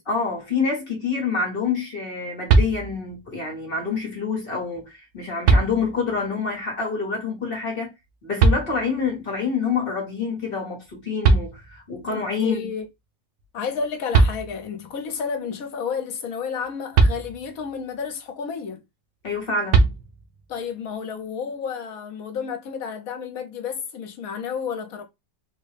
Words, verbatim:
آه، في ناس كتير ما عندهمش ماديًا يعني ما عندهمش فلوس أو مش ع مش عندهم القدرة إن هم يحققوا لولادهم كل حاجة، بس الولاد طالعين من طالعين إن هم راضيين كده ومبسوطين و أنتِ وقنوعين. عايزة أقول لِك على حاجة، أنتِ كل سنة بنشوف أوائل الثانوية العامة غالبيتهم من مدارس حكومية. أيوه فعلًا. طيب ما هو لو هو الموضوع معتمد على الدعم المادي بس مش معنوي ولا تربوي